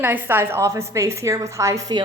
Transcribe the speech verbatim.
Nice size office space here with high ceilings.